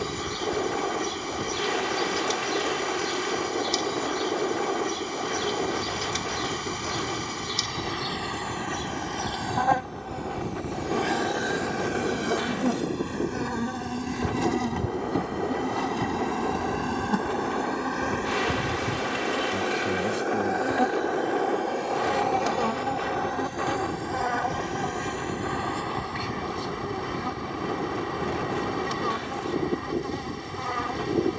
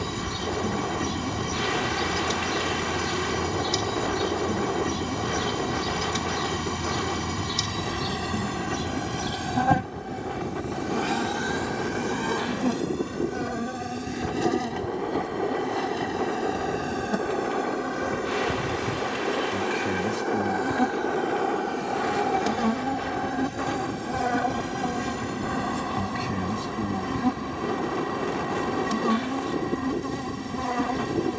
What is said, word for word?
(no speech)